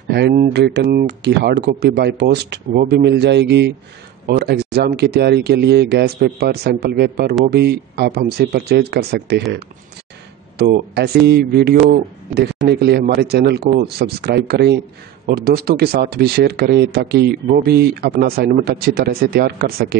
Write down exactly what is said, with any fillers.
Hand written की hard copy by post वो भी मिल जाएगी। और एग्ज़ाम की तैयारी के लिए गैस पेपर, सैम्पल पेपर वो भी आप हमसे परचेज कर सकते हैं। तो ऐसी वीडियो देखने के लिए हमारे चैनल को सब्सक्राइब करें और दोस्तों के साथ भी शेयर करें ताकि वो भी अपना असाइनमेंट अच्छी तरह से तैयार कर सकें।